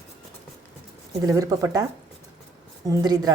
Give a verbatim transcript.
இதில் விருப்பப்பட்டால் முந்திரி திராட்சை